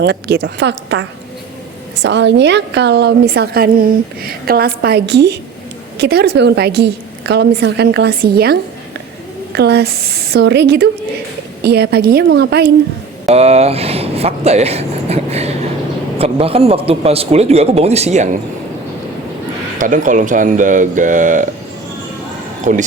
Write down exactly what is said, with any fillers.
banget gitu. Fakta. Soalnya kalau misalkan kelas pagi, kita harus bangun pagi. Kalau misalkan kelas siang, kelas sore gitu, ya paginya mau ngapain? Uh, fakta ya. Bahkan waktu pas kuliah juga aku bangunnya siang. Kadang kalau misalnya ada gak kondisi